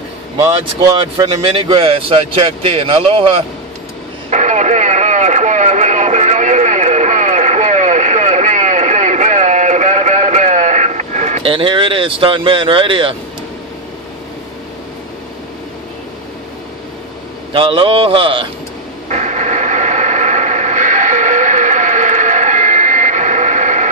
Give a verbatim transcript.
Mod Squad from the Mini-Grass, I checked in. Aloha. And here it is, stuntman, right here. Aloha.